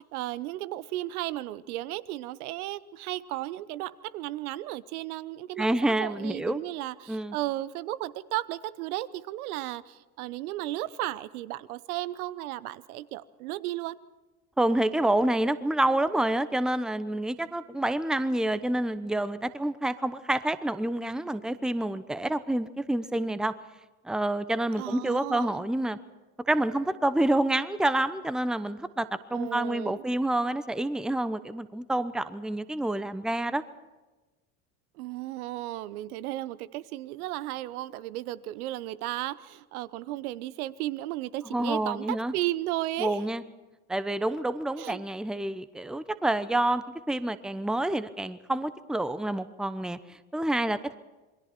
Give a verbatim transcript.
Ờ, những cái bộ phim hay mà nổi tiếng ấy thì nó sẽ hay có những cái đoạn cắt ngắn ngắn ở trên, a, những cái mạng xã À, mình hội giống hiểu. như là, Ừm. ờ, Facebook và TikTok đấy, các thứ đấy. Thì không biết là, ờ, nếu như mà lướt phải thì bạn có xem không hay là bạn sẽ, kiểu, lướt đi luôn? Thường thì cái bộ này nó cũng lâu lắm rồi á, cho nên là mình nghĩ chắc nó cũng bảy tám năm gì rồi, cho nên là giờ người ta chắc cũng khai không có khai thác cái nội dung ngắn bằng cái phim mà mình kể đâu, phim cái phim Sing này đâu. Ờ, cho nên mình cũng chưa có cơ Ờ. hội, nhưng mà thật ra mình không thích coi video ngắn cho lắm, cho nên là mình thích là tập trung coi nguyên bộ Ồ. phim hơn á, nó sẽ ý nghĩa hơn và, kiểu, mình cũng tôn trọng về những cái người làm ra đó. Ồ, mình thấy đây là một cái cách suy nghĩ rất là hay, đúng không? Tại vì bây giờ, kiểu như là, người ta á, ờ, còn không thèm đi xem phim nữa mà người ta chỉ nghe Ồ, tóm vậy tắt hả? phim thôi ấy. Buồn nha. Tại vì đúng đúng đúng, càng ngày thì, kiểu, chắc là do cái phim mà càng mới thì nó càng không có chất lượng là một phần nè. Thứ hai là cái